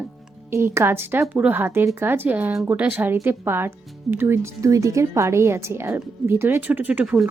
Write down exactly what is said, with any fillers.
এই কাজটা পুরো হাতের কাজ, গোটা শাড়িতে পাড় দুই দুই দিকের পাড়েই আছে, আর ভিতরে ছোট ছোট ফুল